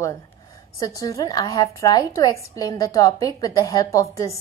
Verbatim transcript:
So children, I have tried to explain the topic with the help of this